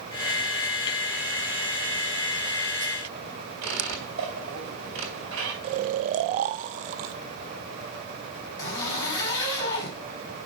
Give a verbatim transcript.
(no speech)